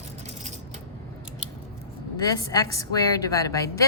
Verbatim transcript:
this x squared divided by this